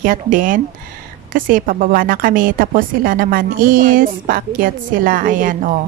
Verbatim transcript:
paakyat din. Kasi pababa na kami. Tapos sila naman is paakyat sila. Ayan o.